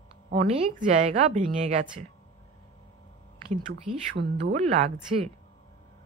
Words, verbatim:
অনেক জায়গা ভেঙে গেছে, কিন্তু কি সুন্দর লাগছে।